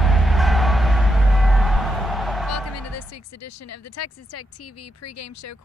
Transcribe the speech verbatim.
Welcome into this week's edition of the Texas Tech T V pregame show.